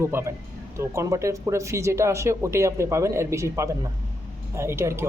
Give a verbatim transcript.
পাবেন। তো কনভার্টের করে ফি যেটা আসে ওটাই আপনি পাবেন, এর বেশি পাবেন না, এটা আর কি।